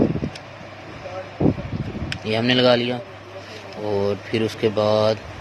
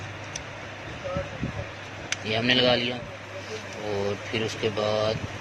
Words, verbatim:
ये हमने लगा लिया। और फिर उसके बाद